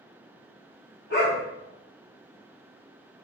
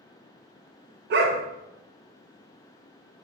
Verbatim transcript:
(no speech)